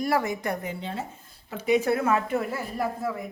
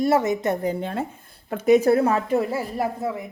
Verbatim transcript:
നല്ല റേറ്റ് അത് തന്നെയാണ്, പ്രത്യേകിച്ച് ഒരു മാറ്റവും ഇല്ല. എല്ലാത്തിനും റേറ്റ്